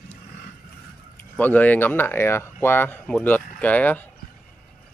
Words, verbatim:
Mọi người ngắm lại qua một lượt cái